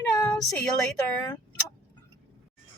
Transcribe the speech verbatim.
Now, see you later.